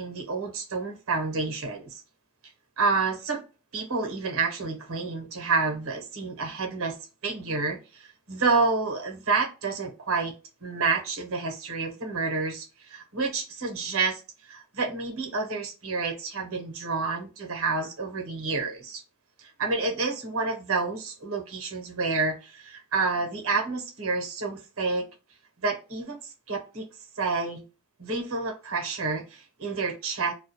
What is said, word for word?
the old stone foundations. Uh, some people even actually claim to have seen a headless figure, though that doesn't quite match the history of the murders, which suggests that maybe other spirits have been drawn to the house over the years. I mean, it is one of those locations where uh, the atmosphere is so thick that even skeptics say they feel a pressure in their chest